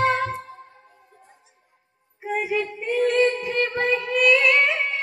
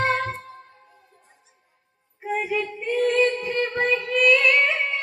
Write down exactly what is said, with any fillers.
करती थी वही